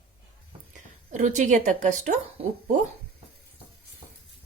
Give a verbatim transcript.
ರುಚಿಗೆ ತಕ್ಕಷ್ಟು ಉಪ್ಪು,